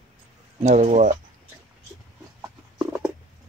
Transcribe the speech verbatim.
Another what?